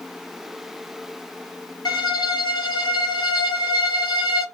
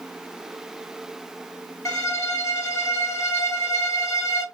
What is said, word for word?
(no speech)